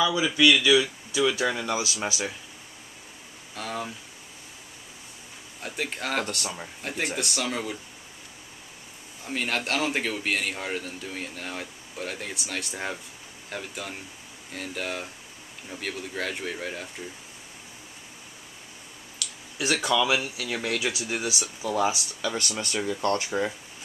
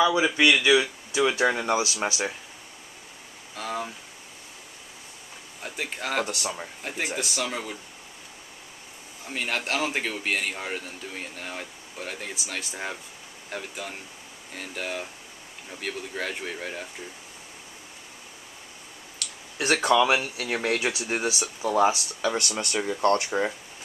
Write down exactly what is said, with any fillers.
How hard would it be to do do it during another semester? Um, I think. Uh, or the summer. I think say. the summer would. I mean, I, I don't think it would be any harder than doing it now. I, but I think it's nice to have have it done and uh, you know, be able to graduate right after. Is it common in your major to do this the last ever semester of your college career?